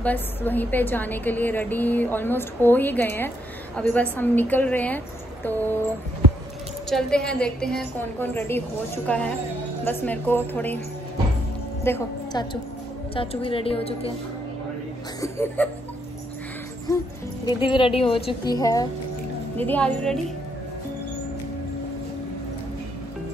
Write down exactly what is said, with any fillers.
बस वहीं पे जाने के लिए रेडी ऑलमोस्ट हो ही गए हैं, अभी बस हम निकल रहे हैं। तो चलते हैं, देखते हैं कौन कौन रेडी हो चुका है। बस मेरे को थोड़ी देखो, चाचू चाचू भी रेडी हो चुके हैं दीदी भी रेडी हो चुकी है। दीदी आर यू रेडी?